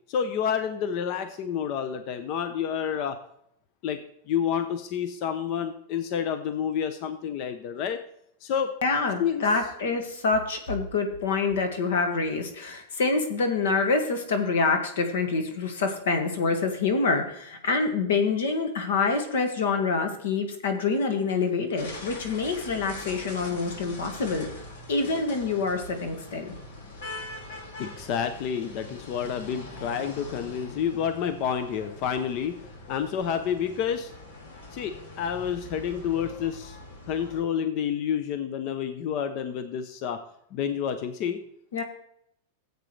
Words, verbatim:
So you are in the relaxing mode all the time, not your uh, like you want to see someone inside of the movie or something like that, right? So Yeah, since that is such a good point that you have raised. Since the nervous system reacts differently to suspense versus humor, and binging high stress genres keeps adrenaline elevated, which makes relaxation almost impossible, even when you are sitting still. exactly, that is what I've been trying to convince you. You got my point here. Finally, I'm so happy because, see, I was heading towards this controlling the illusion whenever you are done with this uh, binge watching. See, Yeah.